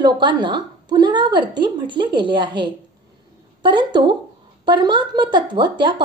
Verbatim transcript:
लोकांना पुनरावर्ती म्हटले गेले आहे, परंतु परमात्म तत्व त्या